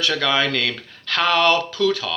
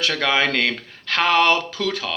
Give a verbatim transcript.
a guy named Hal Puthoff.